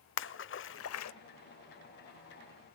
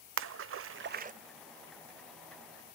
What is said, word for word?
(no speech)